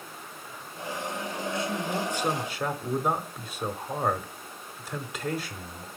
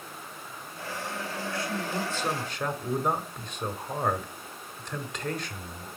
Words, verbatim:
She loved some chap, it would not be so hard. The temptation